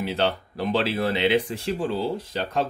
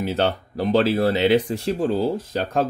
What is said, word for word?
입니다. 넘버링은 엘에스 십으로 시작하고